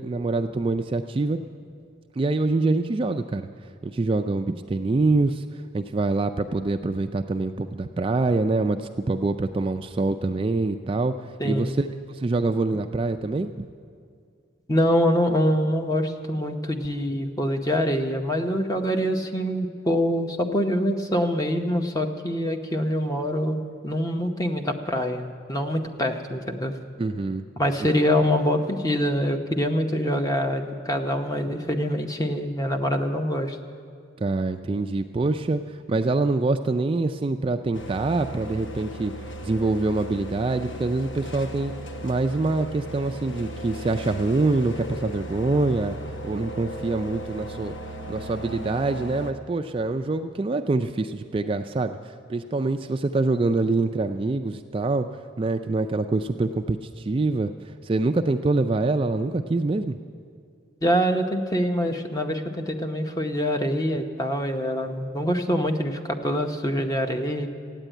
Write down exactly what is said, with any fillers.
minha namorada tomou a iniciativa. E aí hoje em dia a gente joga, cara. A gente joga um beach teninhos, a gente vai lá para poder aproveitar também um pouco da praia, né? Uma desculpa boa para tomar um sol também e tal. Sim. E você, você joga vôlei na praia também? Não, eu não, eu não gosto muito de vôlei de areia, mas eu jogaria assim por, só por diversão mesmo, só que aqui onde eu moro não, não tem muita praia, não muito perto, entendeu? Uhum. Mas seria uma boa pedida, eu queria muito jogar de casal, mas infelizmente minha namorada não gosta. Ah, entendi. Poxa, mas ela não gosta nem assim pra tentar, pra de repente desenvolver uma habilidade, porque às vezes o pessoal tem mais uma questão assim de que se acha ruim, não quer passar vergonha, ou não confia muito na sua, na sua habilidade, né? Mas poxa, é um jogo que não é tão difícil de pegar, sabe? Principalmente se você tá jogando ali entre amigos e tal, né? Que não é aquela coisa super competitiva. Você nunca tentou levar ela? Ela nunca quis mesmo? Já, já tentei, mas na vez que eu tentei também foi de areia e tal, e ela não gostou muito de ficar toda suja de areia.